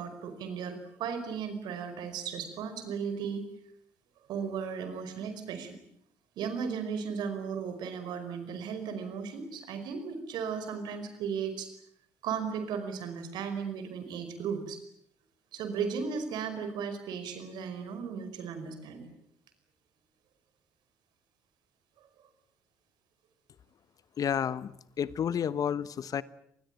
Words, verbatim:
taught to endure quietly and prioritize responsibility over emotional expression. Younger generations are more open about mental health and emotions, I think, which uh, sometimes creates conflict or misunderstanding between age groups. So, bridging this gap requires patience and you know mutual understanding. Yeah, a truly evolved society